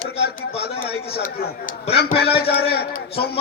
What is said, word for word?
प्रकार की बाधाएं आएगी साथियों, भ्रम फैलाए जा रहे हैं।